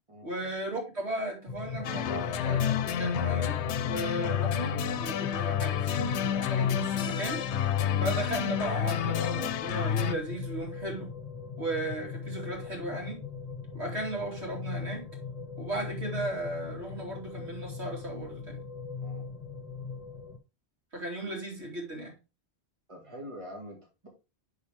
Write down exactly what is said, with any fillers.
ونقطة بقى انت فاهم لك فدخلنا بقى قعدنا يوم لذيذ ويوم حلو وكان في ذكريات حلوة يعني، وأكلنا بقى وشربنا هناك، وبعد كده رحنا برضو كملنا السهرة سوا برضو تاني، فكان يوم لذيذ جدا يعني. طب حلو يا عم.